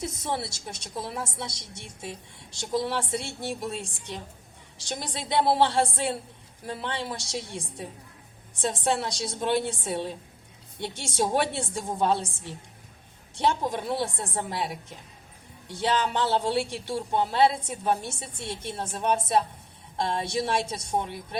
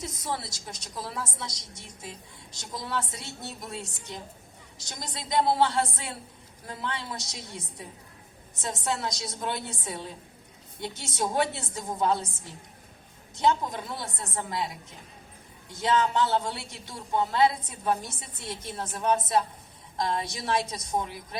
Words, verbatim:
Сонечко, що коло нас наші діти, що коло нас рідні і близькі, що ми зайдемо в магазин, ми маємо що їсти. Це все наші Збройні сили, які сьогодні здивували світ. Я повернулася з Америки. Я мала великий тур по Америці два місяці, який називався United for Ukraine.